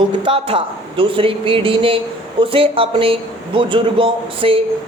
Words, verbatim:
भुगता था। दूसरी पीढ़ी ने उसे अपने बुजुर्गों से